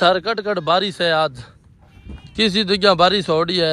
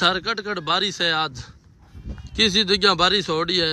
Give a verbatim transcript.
थर cut cut बारिश है आज, किसी जगह बारिश हो रही है।